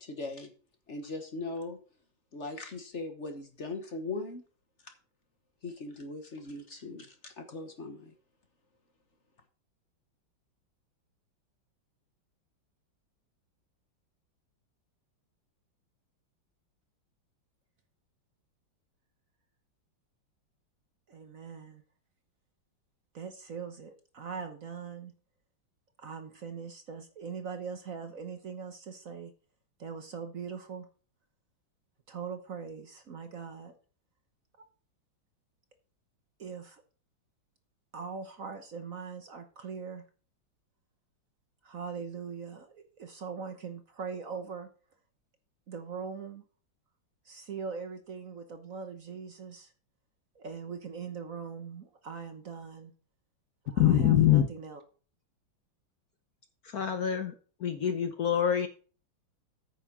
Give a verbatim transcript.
today. And just know, like she said, what he's done for one, he can do it for you too. I close my mic. Amen. That seals it. I am done. I'm finished. Does anybody else have anything else to say? That was so beautiful. Total praise, my God. If all hearts and minds are clear, hallelujah. If someone can pray over the room, seal everything with the blood of Jesus, and we can end the room. I am done. I have nothing else. Father, we give you glory.